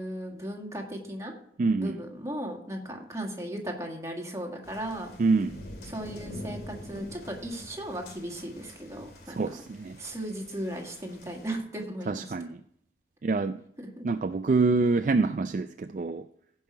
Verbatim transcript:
文化的な部分もなんか感性豊かになりそうだから、うん、そういう生活ちょっと一生は厳しいですけど、そうですね、数日ぐらいしてみたいなって思います。確かに。いやなんか僕変な話ですけど